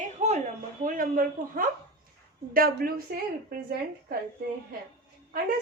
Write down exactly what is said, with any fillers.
Whole number, whole number को हम W से रिप्रेजेंट करते हैं।